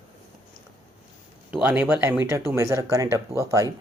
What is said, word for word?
To enable ammeter to measure current up to a five